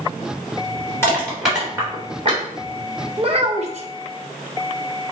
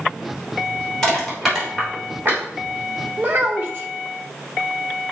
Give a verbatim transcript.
Mouse.